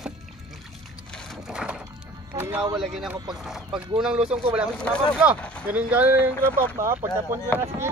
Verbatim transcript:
Singaw, lagi na ako pag, pag unang lusong ko, wala akong sinakot ko. Ganun gano'n yung grab up, ha? Pag napon ko na sige.